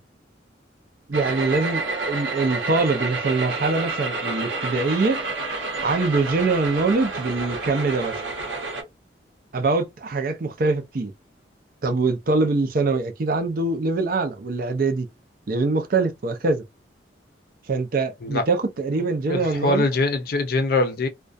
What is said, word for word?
يعني لازم ال- الطالب اللي في المرحلة مثلا الابتدائية عنده general knowledge بيكمل يا باشا about حاجات مختلفة كتير. طب والطالب الثانوي أكيد عنده ليفل أعلى، والإعدادي ليفل مختلف، وهكذا. فأنت لا، بتاخد تقريبا general في حوار knowledge. الجنرال دي